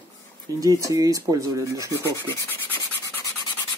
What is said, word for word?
Индейцы ее использовали для шлифовки.